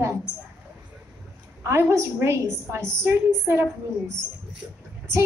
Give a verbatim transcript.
that I was raised by a certain set of rules.